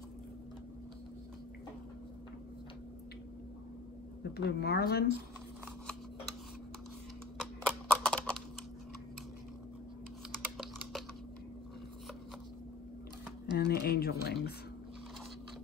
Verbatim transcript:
The blue marlin. And the angel wings.